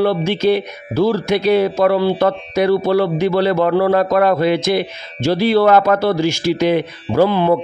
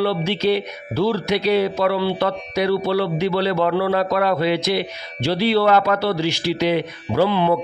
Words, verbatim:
উপলব্ধিকে দূর থেকে পরম তত্ত্বের উপলব্ধি বলে বর্ণনা করা হয়েছে, যদিও আপাত দৃষ্টিতে ব্রহ্ম